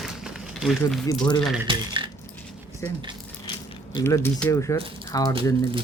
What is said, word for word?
ঔষধ দিয়ে ভোরবেলা খেয়েছে, বুঝছেন? এগুলো দিছে ঔষধ খাওয়ার জন্য।